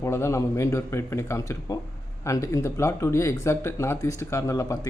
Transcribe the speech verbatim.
போல தான் நம்ம மெயின் டோர் ப்ரொவைட் பண்ணி காமிச்சிருப்போம். அண்ட் இந்த பிளாட்டுடைய எக்ஸாக்ட் நார்த் ஈஸ்ட் கார்னரில் பார்த்திங்கன்னா